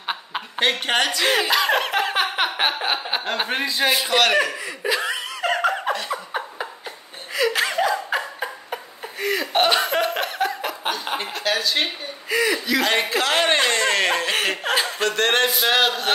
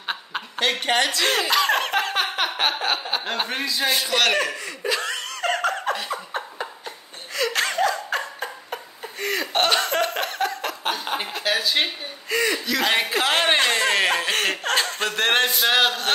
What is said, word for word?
Hey, catch it! I'm pretty sure I caught it. Catch it? You I caught it! But then I fell.